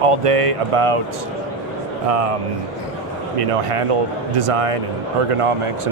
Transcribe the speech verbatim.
all day about, um, you know, handle design and ergonomics.